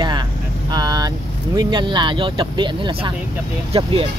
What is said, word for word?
À, à, nguyên nhân là do chập điện hay là chập sao? Điện, chập điện. Chập điện.